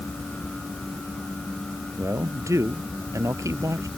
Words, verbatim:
Well, do, and I'll keep watching.